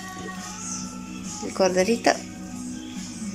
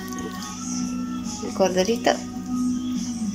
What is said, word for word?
el corderito.